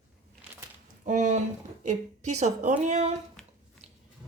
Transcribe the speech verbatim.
on a piece of onion,